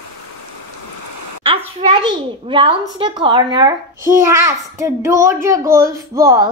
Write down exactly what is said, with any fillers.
As Freddy rounds the corner, he has the Dodger golf ball.